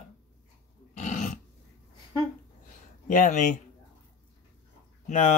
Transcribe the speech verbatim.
Yeah, me. No.